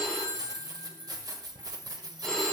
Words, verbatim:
(no speech)